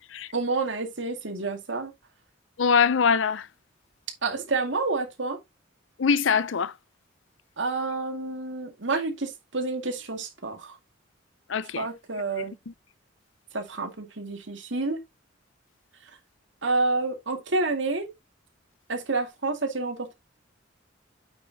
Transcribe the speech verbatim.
Au moins, on a essayé, c'est déjà ça. Ouais, voilà. Ah, c'était à moi ou à toi? Oui, c'est à toi. Euh, Moi, je vais ques- poser une question sport. Je Ok. crois que ça sera un peu plus difficile. Euh, en quelle année est-ce que la France a-t-il remporté?